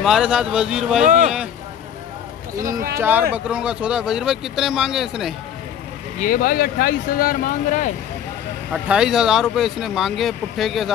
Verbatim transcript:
हमारे साथ वजीर भाई भी हैं। इन चार बकरों का सौदा। वजीर भाई कितने मांगे इसने? ये भाई अट्ठाईस हजार मांग रहा है। अट्ठाईस हजार रुपये इसने मांगे पुट्ठे के साथ।